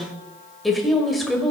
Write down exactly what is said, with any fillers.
If he only scribbled